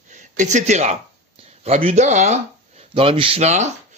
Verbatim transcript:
et cetera. Rabbi Yehuda, dans la Mishnah,